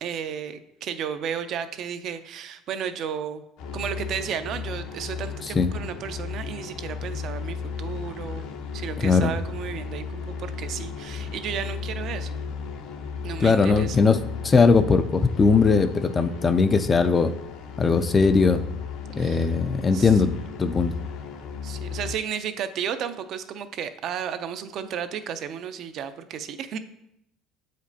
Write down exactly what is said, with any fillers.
eh, que yo veo ya que dije, bueno, yo, como lo que te decía, ¿no? Yo estuve tanto tiempo Sí, con una persona y ni siquiera pensaba en mi futuro, sino que estaba claro, como viviendo ahí como porque sí. Y yo ya no quiero eso, no me claro, ¿no? Que interesa. no sea algo por costumbre, pero tam- también que sea algo, algo serio. Eh, entiendo tu punto. Sí, o sea, significativo tampoco es como que ah, hagamos un contrato y casémonos y ya, porque sí.